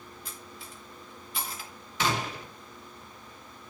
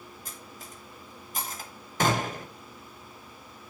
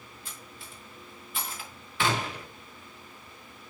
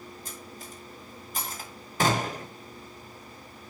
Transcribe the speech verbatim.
(no speech)